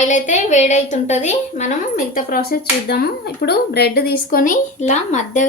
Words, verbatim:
Oil అయితే వేడైతుంటది. మనం మిగతా ప్రాసెస్ చూద్దాము. ఇప్పుడు బ్రెడ్ తీసుకొని ఇలా మధ్య